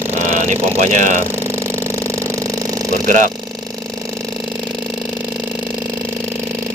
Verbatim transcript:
Nah, ini pompanya bergerak.